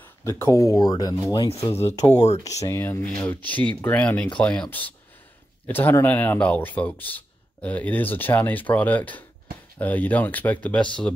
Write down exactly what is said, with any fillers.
the cord and the length of the torch and, you know, cheap grounding clamps. It's one hundred ninety-nine dollars, folks. Uh, it is a Chinese product. Uh, you don't expect the best of the